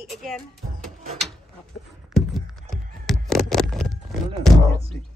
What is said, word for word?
Again. I don't know. I can't see.